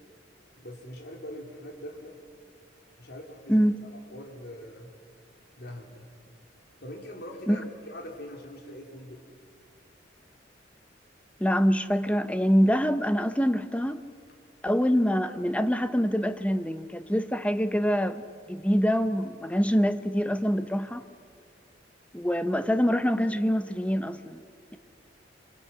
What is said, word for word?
بس مش عارف بقى الامتحانات داخله، مش عارف احجز امم على حوار آه، دهب. طب انت لما رحتي دهب كنت قاعده فين عشان مش لاقي فندق؟ لا مش فاكرة يعني دهب. أنا أصلا رحتها أول ما من قبل حتى ما تبقى ترندنج، كانت لسه حاجة كده جديدة وما كانش الناس كتير أصلا بتروحها. وساعة ما رحنا ما كانش فيه مصريين أصلا.